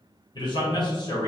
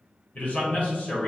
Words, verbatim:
It is unnecessary